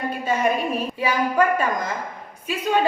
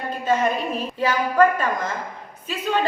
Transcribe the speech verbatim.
kita hari ini. Yang pertama, siswa